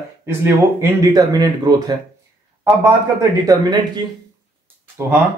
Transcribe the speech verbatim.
इसलिए वो indeterminate growth है। अब बात करते हैं डिटर्मिनेंट की, तो हाँ